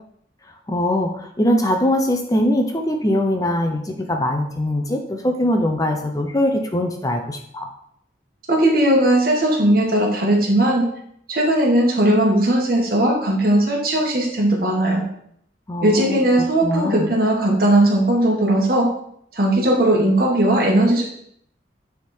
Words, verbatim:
어, 이런 자동화 시스템이 초기 비용이나 유지비가 많이 드는지, 또 소규모 농가에서도 효율이 좋은지도 알고 싶어. 초기 비용은 센서 종류에 따라 다르지만 최근에는 저렴한 무선 센서와 간편 설치형 시스템도 많아요. 어, 유지비는 소모품 그렇구나. 교체나 간단한 점검 정도라서 장기적으로 인건비와 에너지